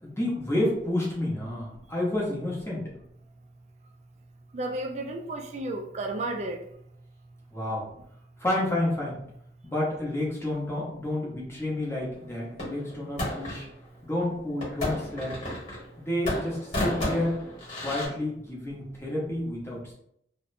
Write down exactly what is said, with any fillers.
The wave pushed me, na. I was innocent. The wave didn't push you, karma did. Wow. Fine, fine, fine. But legs don't don't don't betray me like that. Legs do not push, don't pull, don't slap. They just sit there quietly giving therapy without